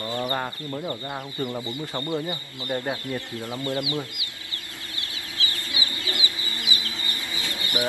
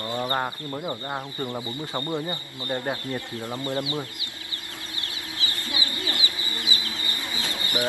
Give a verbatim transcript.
Gà khi mới nở ra thông thường là bốn mươi sáu mươi nhá, nó đẹp đẹp nhiệt thì là năm mươi năm mươi.